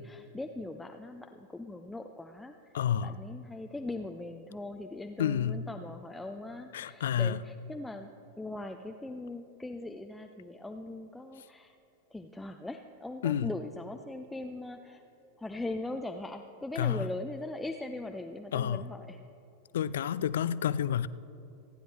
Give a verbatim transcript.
biết nhiều bạn á, bạn cũng hướng nội quá, bạn Ờ. ấy hay thích đi một mình thôi thì tự nhiên tôi mới Ừm. tò mò hỏi ông á. Đấy, À. nhưng mà ngoài cái phim kinh dị ra thì ông có thỉnh thoảng ấy, ông có Ừm. đổi gió xem phim, ơ, hoạt hình không chẳng hạn? Tôi biết là người Có. lớn thì rất là ít xem phim hoạt hình nhưng mà tôi Ờ. muốn hỏi. Tôi có, tôi có coi phim hoạt